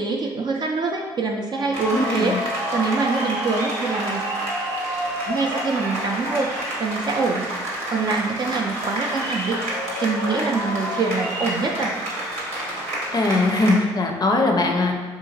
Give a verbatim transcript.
Ý thì cũng hơi khát nước ấy, vì là mình sẽ hay uống như thế. Còn nếu mà như bình thường ấy, thì là mình ngay sau khi mà mình tắm thôi và mình sẽ ổn. Còn làm những cái này mà quá là căng thẳng đi thì mình nghĩ là mình ngồi thiền là ổn nhất rồi. À, là tối là bạn à